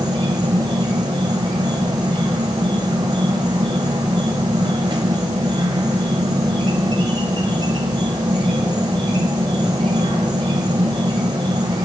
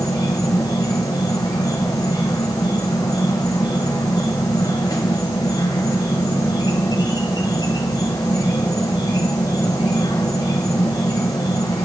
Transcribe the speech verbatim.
(no speech)